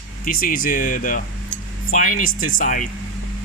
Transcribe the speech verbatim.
This is uh, the finest side